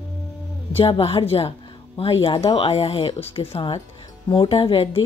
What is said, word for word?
जा बाहर जा, वहाँ यादव आया है, उसके साथ मोटा वैद्य